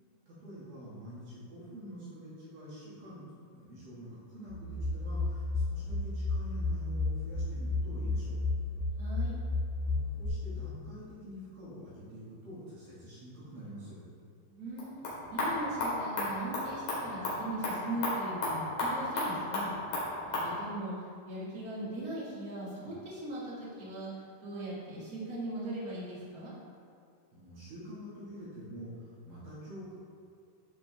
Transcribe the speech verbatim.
例えば、毎日ごふんのストレッチがいっしゅうかん以上なんか苦なくできたら、少しだけ時間や内容を増やしてみるといいでしょう。はい。こうして段階的に負荷を上げていくと挫折しにくくなります。うん、家の習慣が安定してから次に進むというのは分かりやすいですね。それでも、やる気が出ない日やサボってしまった時は、どうやって習慣に戻ればいいですか？習慣が途切れても、また今日